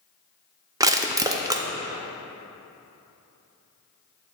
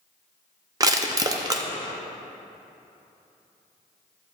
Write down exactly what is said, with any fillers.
(no speech)